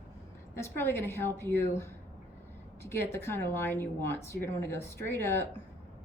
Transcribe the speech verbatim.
That's probably going to help you to get the kind of line you want. So you're going to want to go straight up